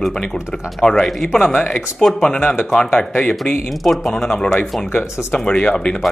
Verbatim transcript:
Build பண்ணி கொடுத்திருக்காங்க. Alright, இப்போ நம்ம எக்ஸ்போர்ட் பண்ணின அந்த கான்டாக்டை எப்படி இம்போர்ட் பண்ணனும் நம்மளோட ஐபோனுக்கு சிஸ்டம் வழியா அப்படின்னு